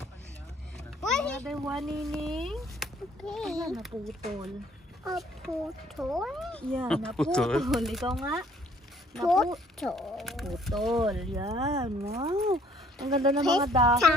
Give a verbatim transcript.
Another one, Nining. Okay. Ayan, naputol. Naputol? Yan, naputol. Ikaw nga? Naputol. Putol. Yan. Wow. Ang ganda ng mga dahon.